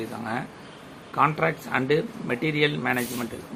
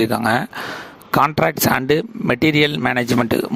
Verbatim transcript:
இருக்காங்க. Contracts and material management